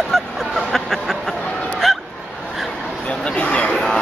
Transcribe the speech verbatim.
连着并点啊。